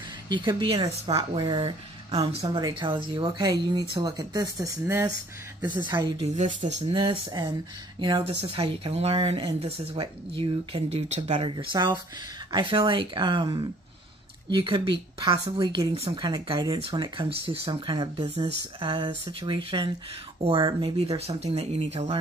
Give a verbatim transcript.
You could be in a spot where um, somebody tells you, okay, you need to look at this, this, and this. This is how you do this, this, and this. And, you know, this is how you can learn. And this is what you can do to better yourself. I feel like um, you could be possibly getting some kind of guidance when it comes to some kind of business uh, situation. Or maybe there's something that you need to learn.